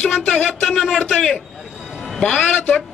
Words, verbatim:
ಅಂತ ಹೊತ್ತನ್ನು ನೋಡ್ತೇವೆ. ಬಹಳ ದೊಡ್ಡ